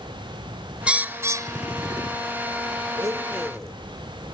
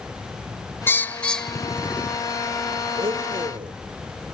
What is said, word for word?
(no speech)